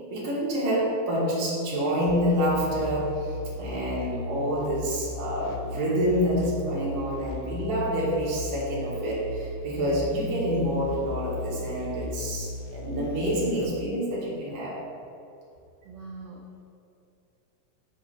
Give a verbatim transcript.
We couldn't help but just join the laughter and all this uh, rhythm that is going on, and we loved every second of it because you get involved in all of this, and it's an amazing experience that you can have. Wow.